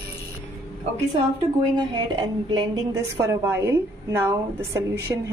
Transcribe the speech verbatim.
Okay, so after going ahead and blending this for a while, now the solution